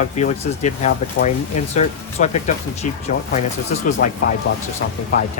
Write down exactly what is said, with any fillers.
Felix's didn't have the coin insert, so I picked up some cheap coin inserts. This was like five bucks or something, five, ten